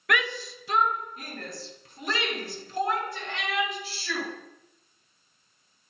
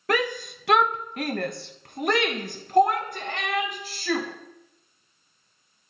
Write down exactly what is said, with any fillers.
Mister Penis, please point and shoot.